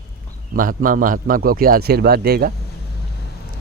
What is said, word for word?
महात्मा महात्मा को क्या आशीर्वाद देगा।